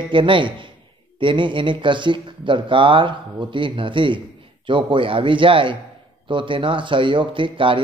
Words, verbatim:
કે નહીં તેની એની કશી દરકાર હોતી નથી. જો કોઈ આવી જાય તો તેના સહયોગથી કાર્ય